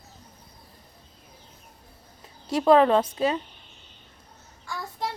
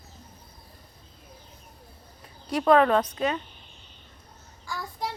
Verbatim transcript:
কি পড়ালো আজকে?